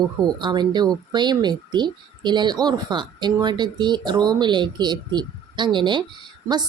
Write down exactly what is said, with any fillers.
ഉഹു അവൻ്റെ ഉപ്പയും എത്തി. ഇലൽ ഉർഫ എങ്ങോട്ടെത്തി? റൂമിലേക്ക് എത്തി. അങ്ങനെ ബസ്